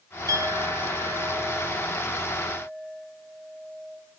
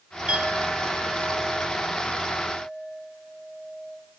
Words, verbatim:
(no speech)